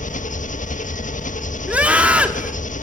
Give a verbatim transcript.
(no speech)